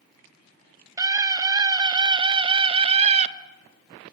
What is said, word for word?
(no speech)